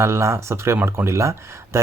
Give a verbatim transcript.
ಚಾನಲ್ನ ಸಬ್ಸ್ಕ್ರೈಬ್ ಮಾಡ್ಕೊಂಡಿಲ್ಲ